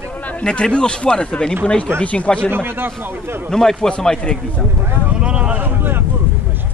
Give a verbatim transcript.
Ne trebuie o sfoară să venim până aici, că dici încoace nu mai, nu mai pot să mai trec dici.